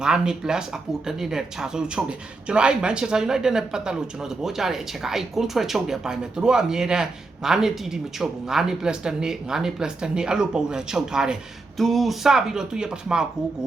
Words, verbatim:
Mani plus a put in that Chazo Chode. You know, I Manchester United and Patalo, you know, the Boja check. I contract Chode by me through a mere Nani Tidi Michobu, Nani plus the Nani plus the Alupo and Chotare. To Sabiro to your Patmaku.